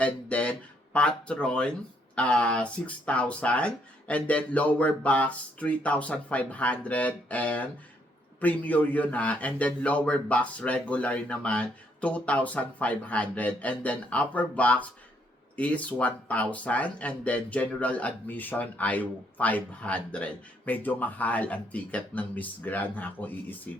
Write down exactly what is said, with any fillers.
and then patron uh, six thousand, and then lower box three thousand five hundred, and premium yun na, and then lower box regular naman two thousand five hundred, and then upper box is one thousand, and then general admission ay five hundred. Medyo mahal ang ticket ng Miss Grand ha, kung iisip.